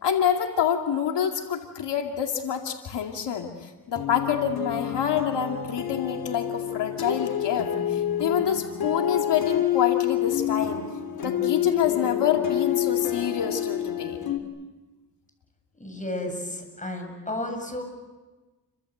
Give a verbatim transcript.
I never thought noodles could create this much tension. The packet in my hand, and I'm treating it like a fragile gift. Even the spoon is waiting quietly this time. The kitchen has never been so serious till today. Yes, and also